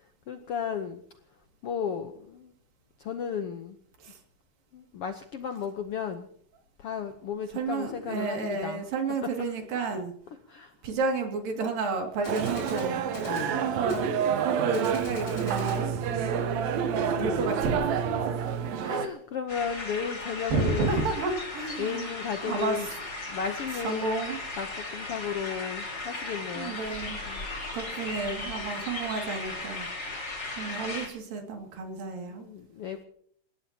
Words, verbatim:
그러니까 뭐 저는 맛있게만 먹으면 다 몸에 좋다고 생각을 합니다. 예, 설명 들으니까 비장의 무기도 하나 발견하고 그러면 내일 저녁에 내일 가족이 맛있는 닭볶음탕으로 하시겠네요. 네, 덕분에 한번 성공하지 않을까. 알려주셔서 너무 감사해요. 네.